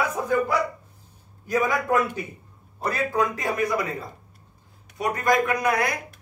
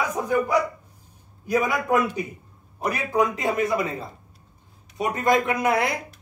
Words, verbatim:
सबसे ऊपर ये बना ट्वेंटी और ये ट्वेंटी हमेशा बनेगा। फोर्टी फाइव करना है